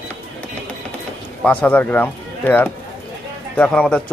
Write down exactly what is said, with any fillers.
পাঁচ হাজার গ্রাম পেয়ার। তো এখন আমাদের